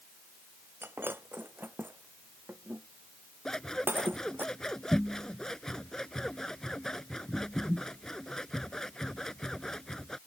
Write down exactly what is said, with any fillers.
(no speech)